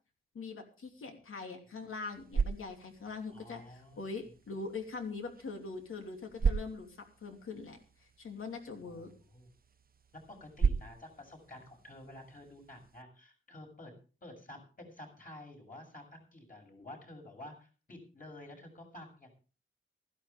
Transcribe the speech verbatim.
มีแบบที่เขียนไทยอ่ะข้างล่างอย่างเงี้ยบรรยายไทยข้างล่างเธออ๋อก็จะโอ๊ยรู้เอ้ยคำนี้แบบเธอรู้เธอรู้เธอก็จะเริ่มรู้ศัพท์เพิ่มขึ้นแหละฉันว่าน่าจะโอ้เวิร์กแล้วปกตินะจากประสบการณ์ของเธอเวลาเธอดูหนังอ่ะเธอเปิดเปิดซับเป็นซับไทยหรือว่าซับอังกฤษอ่ะหรือว่าเธอแบบว่าปิดเลยแล้วเธอก็ฟังอย่าง